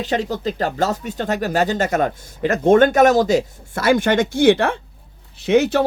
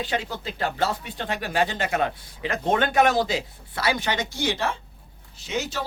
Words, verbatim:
শাড়ি প্রত্যেকটা। ব্লাউজ পিসটা থাকবে ম্যাজেন্ডা কালার, এটা গোল্ডেন কালারের মধ্যে। সাইম শাড়িটা কি এটা সেই চমৎকার